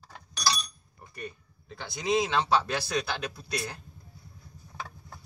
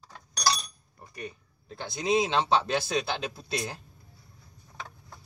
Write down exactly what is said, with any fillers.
Okey, dekat sini nampak biasa, tak ada putih eh.